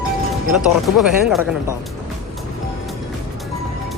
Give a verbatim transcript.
ഇങ്ങനെ തുറക്കുമ്പോൾ വേഗം കിടക്കണം കേട്ടോ.